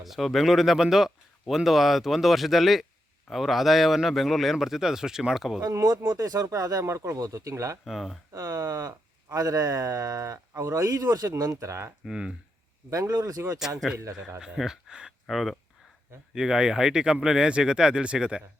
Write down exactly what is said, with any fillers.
So ಬೆಂಗಳೂರಿಂದ ಬಂದು ಒಂದು ಒಂದು ವರ್ಷದಲ್ಲಿ ಅವ್ರ ಆದಾಯವನ್ನು ಬೆಂಗಳೂರಲ್ಲಿ ಏನು ಬರ್ತಿತ್ತು ಅದು ಸೃಷ್ಟಿ ಮಾಡ್ಕೋಬೋದು. ಒಂದು ಮೂವತ್ತು ಮೂವತ್ತೈದು ಸಾವಿರ ರೂಪಾಯಿ ಆದಾಯ ಮಾಡ್ಕೊಳ್ಬೋದು ತಿಂಗಳ. ಆದರೆ ಅವರು ಐದು ವರ್ಷದ ನಂತರ ಬೆಂಗಳೂರಲ್ಲಿ ಸಿಗೋ ಚಾನ್ಸೇ ಇಲ್ಲ ಸರ್ ಆದಾಯ. ಹೌದು, ಈಗ ಐ ಟಿ ಕಂಪ್ನಿಲಿ ಏನು ಸಿಗುತ್ತೆ ಅದಿಲ್ಲಿ ಸಿಗುತ್ತೆ.